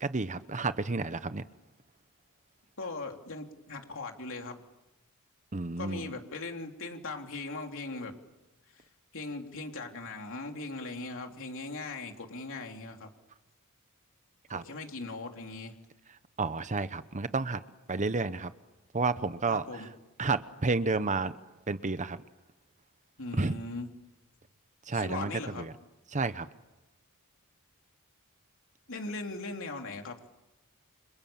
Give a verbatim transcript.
ก็ดีครับ แล้วหัดไปถึงไหนแล้วครับเนี่ย? ก็ยังหัดคอร์ดอยู่เลยครับ อืก็มีแบบม ไปเล่น เต้นตามเพลงบ้าง เพลงแบบ เพลง เพลงจากหนัง เพลงอะไรอย่างเงี้ยครับ เพลงง่าย ๆ กดง่าย ๆ อย่างเงี้ยครับ ครกดับ แค่ไม่กี่โน้ต อย่างงี้ อ๋อ ใช่ครับ มันก็ต้องหัดไปเรื่อย ๆ นะครับ เพราะว่าผมกค็รับผม หัดเพลงเดิมมาเป็นปีแล้วครับ อืม ใช่ คีย์แลบ้วมอร์ดันกนี่็จเหรอะเบครัืบ? ่อ ใช่ครับ เล่น เล่น เล่นแนวไหนอะครับ?